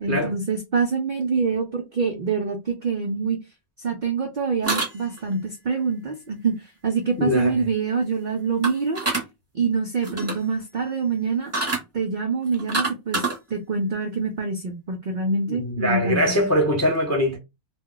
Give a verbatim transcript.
claro. Entonces, pásenme el video porque de verdad que quedé muy, o sea, tengo todavía bastantes preguntas, así que pásenme el Dale. video, yo las lo miro y no sé, pronto más tarde o mañana te llamo, me llamas y pues te cuento a ver qué me pareció, porque realmente me Dale, encantó. gracias por escucharme, Conita.